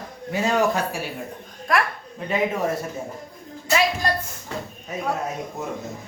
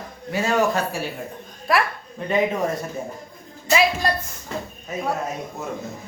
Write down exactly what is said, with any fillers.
मी नाही बाबा खात कलिंगड. का? मी डाएट वर आहे सध्याला. डाएटलाच आहे का? आहे पोरं